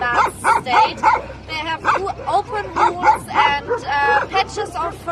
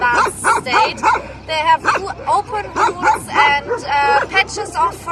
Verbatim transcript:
last state. They have open wounds and uh, patches of